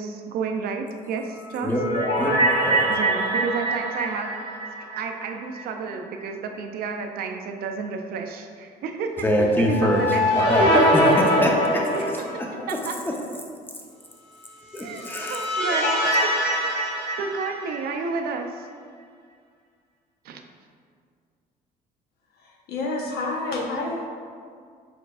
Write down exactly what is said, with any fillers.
is going right. Yes, Charles? Yep, yep. Yes, because at times I have, str- I, I do struggle because the P T R at times it doesn't refresh. Say key Even on the first. network. Right. So, Courtney, are you with us? Yes, hi, hi